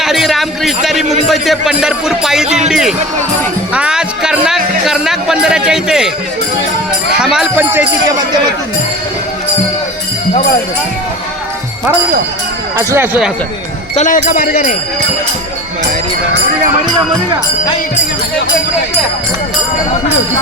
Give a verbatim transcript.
हरी रामकृष्णारी मुंबई ते पंढरपूर पायी दिंडी आज कर्नाक कर्नाक बंदराच्या इथे हमाल पंचायतीच्या माध्यमातून असू असू असू चला एका मार्गाने